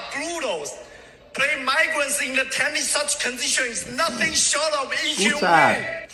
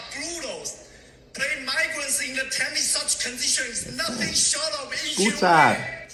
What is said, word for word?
Gut,